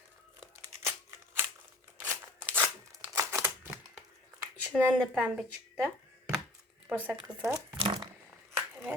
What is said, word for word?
İçinden de pembe çıktı. Bu sakızı. Evet.